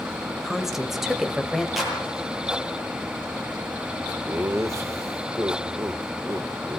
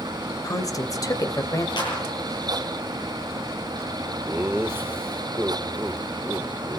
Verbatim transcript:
Constance took it for granted.